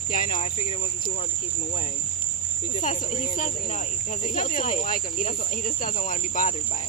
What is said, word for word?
Yeah, I know. I figured it wasn't too hard to keep him away. He, just says, he says no because he, he doesn't like him. He doesn't. He just doesn't want to be bothered by him.